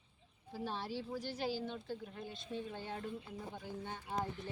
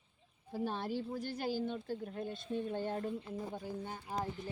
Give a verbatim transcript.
അപ്പം നാരീപൂജ ചെയ്യുന്നിടത്ത് ഗൃഹലക്ഷ്മി വിളയാടും എന്ന് പറയുന്ന ആ ഇതിൽ